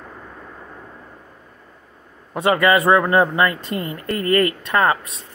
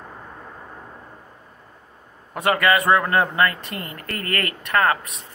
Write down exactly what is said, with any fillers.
What's up, guys? We're opening up nineteen eighty-eight Topps